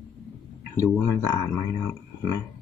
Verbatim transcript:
ดูว่ามันสะอาดไหมนะครับเห็นไหม